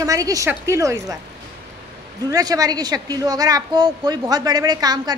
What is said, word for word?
शमारी की शक्ति लो, इस बार रुद्राक्ष शमारी की शक्ति लो। अगर आपको कोई बहुत बड़े बड़े काम कर